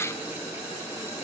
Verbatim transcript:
(no speech)